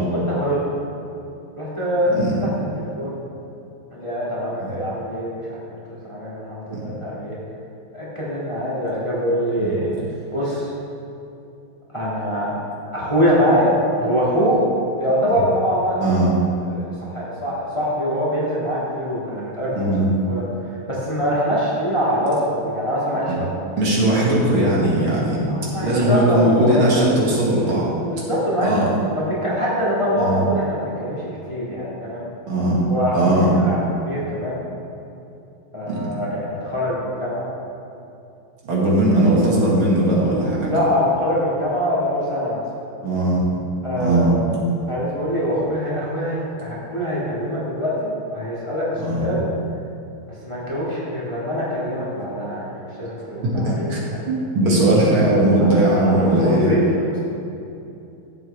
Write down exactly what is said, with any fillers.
taruh plaster tersebut dia طبعا هيعمل مش عارف بس انا الحمد لله تمام. اتكلمنا عادي بعد كده بيقول لي بص انا اخويا معايا هو اخوه يعتبر نوعا ما صاحبي وهو بينزل معايا كتير وكنا بنتقابل بس ما لناش لينا علاقه يعني انا مثلا معيش مش لوحدكم يعني يعني لازم نبقى موجودين عشان توصلوا لبعض. بالظبط ما بنتكلم حتى لما بنقعد موجود احنا ما بنتكلمش كتير يعني فاهم. هو كبير كمان يعني اتخرج من الجامعه. اكبر منه انا قلت اصغر منه بقى ولا حاجه؟ لا اتخرج من الجامعه بقاله سنه مثلا. اه عايز تقول لي واخويا اخويا اخويا هيكلمك دلوقتي وهيسالك السؤال بس ما تجاوبش غير لما انا اكلمك بعدها يعني مش لازم ترد عليه. ده سؤال حلو وممتع ولا ايه؟